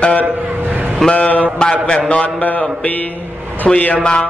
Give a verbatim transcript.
mơ bạc vàng non mơ pi khuya mau